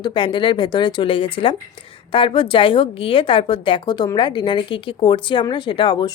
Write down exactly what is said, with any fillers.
তো প্যান্ডেলের ভেতরে চলে গেছিলাম। তারপর যাই হোক গিয়ে তারপর দেখো তোমরা ডিনারে কি কি করছি আমরা সেটা অবশ্যই